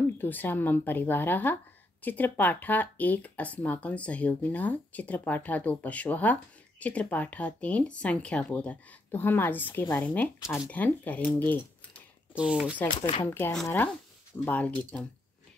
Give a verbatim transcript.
दूसरा मम परिवारः, चित्रपाठः एक अस्माकं सहयोगिनः, चित्रपाठः दो पशवः, चित्रपाठः तीन संख्याबोध। तो हम आज इसके बारे में अध्ययन करेंगे। तो सर्वप्रथम क्या है हमारा बाल गीतम।